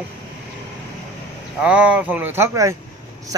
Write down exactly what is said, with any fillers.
Đó, phần nội thất đây.